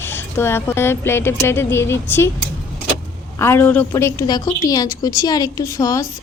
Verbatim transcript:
তো এখন প্লেটে প্লেটে দিয়ে দিচ্ছি। আর ওর ওপরে একটু দেখো পেঁয়াজ কুচি আর একটু সস